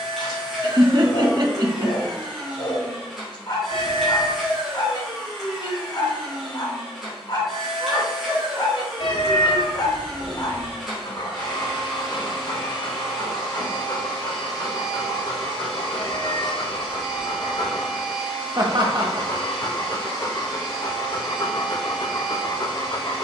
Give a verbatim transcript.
Ha ha ha.